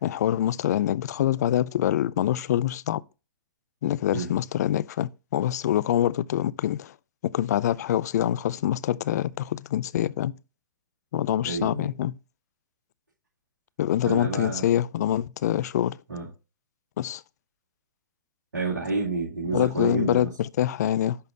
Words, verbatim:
يعني حوار الماستر انك بتخلص بعدها بتبقى الموضوع الشغل مش صعب، انك دارس مم. الماستر هناك فاهم. هو بس والإقامة برضه بتبقى ممكن ممكن بعدها بحاجة بسيطة عم تخلص الماستر تا- تاخد الجنسية فاهم. الموضوع مش صعب ايوه. يعني فاهم. يبقى انت انا ضمنت بقى. جنسية وضمنت شغل آه. بس. ايوه ده حقيقي، دي, دي ميزه بلد كويسه جدا بلد اصلا. مرتاحة يعني.